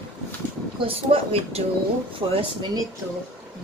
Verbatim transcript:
Because what we do first, we need to